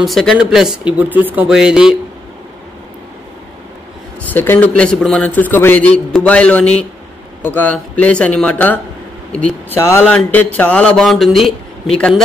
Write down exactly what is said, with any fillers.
Second place ఇప్పుడు చూసుకోబోయేది second place ఇప్పుడు మనం చూసుకోబోయేది దుబాయ్లోని ఒక ప్లేస్ అన్నమాట. ఇది చాలా అంటే చాలా బాగుంటుంది. మీకు